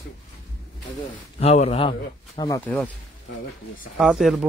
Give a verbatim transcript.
هذا ها ورا ها ها نعطيه هاتي اعطيه